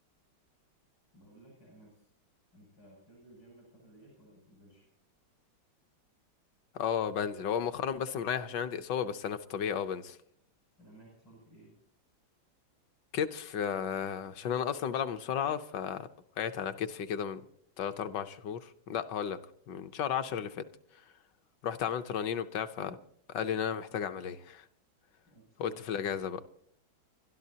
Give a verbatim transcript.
بقول لك يا انس، انت بتنزل جيم الفتره ديت ولا بتنزلش؟ اه بنزل. هو مؤخرا بس مريح عشان عندي اصابه، بس انا في الطبيعي اه بنزل. انا ما يحصل في ايه؟ كتف، آه، عشان انا اصلا بلعب مصارعه، فوقعت على كتفي كده من تلات اربع شهور. لا هقول لك، من شهر عشرة اللي فات رحت عملت رنين وبتاع، فقال لي ان انا محتاج عمليه. الف قلت في سلامه. الاجازه بقى.